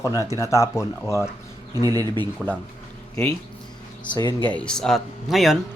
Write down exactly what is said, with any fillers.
ko na tinatapon o inililibing ko lang. Okay? So yun guys. At ngayon,